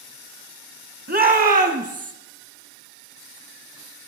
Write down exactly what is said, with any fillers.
Close!